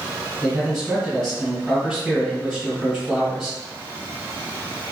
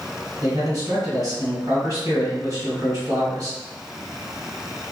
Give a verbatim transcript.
They have instructed us in the proper spirit in which to approach flowers.